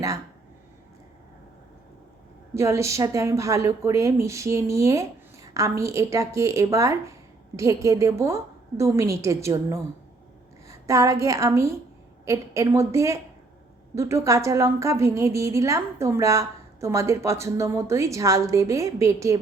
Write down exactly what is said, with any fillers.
না। জলের সাথে আমি ভালো করে মিশিয়ে নিয়ে আমি এটাকে এবার ঢেকে দেব দু মিনিটের জন্য। তার আগে আমি এর মধ্যে দুটো কাঁচা লঙ্কা ভেঙে দিয়ে দিলাম। তোমরা তোমাদের পছন্দ মতোই ঝাল দেবে, বেটে